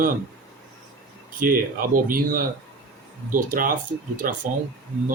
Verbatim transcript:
que a bobina do trafo, do trafão,